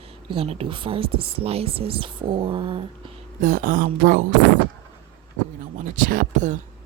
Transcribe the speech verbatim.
We're going to do first the slices for the um, roast. So we don't want to chop the